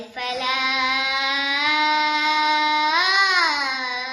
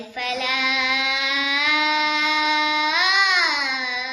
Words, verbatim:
الفلاح.